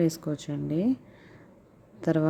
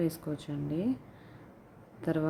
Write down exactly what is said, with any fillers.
వేసుకోవచ్చండి. తర్వాత